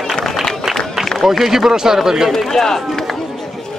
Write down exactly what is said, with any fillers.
Όχι, εκεί μπροστά ρε παιδιά.